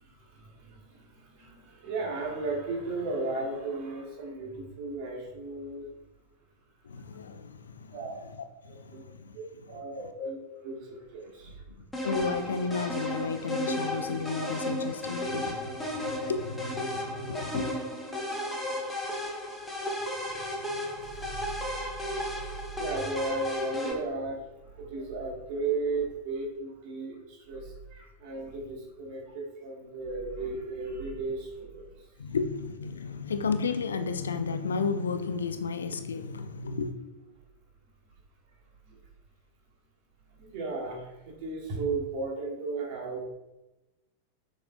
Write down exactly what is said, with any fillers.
Yeah, I'm lucky to arrive to hear some beautiful national uh, subjects. Oh, I can imagine the light and the shadows in the movies are just incredible. Yeah, they are really are. It is a great way to de-stress and get disconnected from the every- everyday struggles. I completely understand that my woodworking is my escape. Yeah, it is so important to have